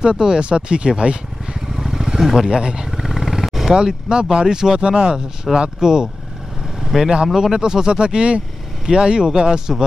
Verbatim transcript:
रास्ता तो ऐसा ठीक है भाई, बढ़िया है। कल इतना बारिश हुआ था ना रात को, मैंने हम लोगों ने तो सोचा था कि क्या ही होगा आज सुबह।